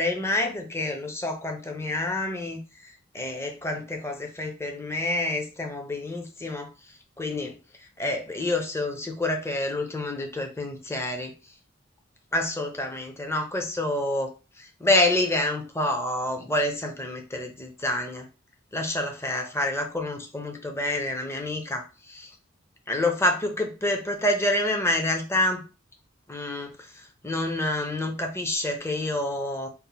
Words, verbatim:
farei mai perché lo so quanto mi ami e quante cose fai per me, e stiamo benissimo, quindi eh, io sono sicura che è l'ultimo dei tuoi pensieri, assolutamente, no, questo, beh, Livia è un po', vuole sempre mettere zizzania, lasciala fa- fare, la conosco molto bene, è la mia amica, lo fa più che per proteggere me, ma in realtà mm, non, non capisce che io